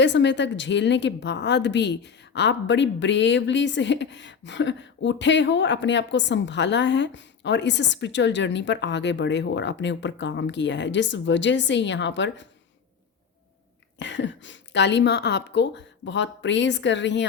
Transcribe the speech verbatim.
समय तक झेलने के बाद भी आप बड़ी ब्रेवली से उठे हो, अपने आप को संभाला है और इस स्पिरिचुअल जर्नी पर आगे बढ़े हो और अपने ऊपर काम किया है, जिस वजह से यहाँ पर काली माँ आपको बहुत प्रेज कर रही हैं,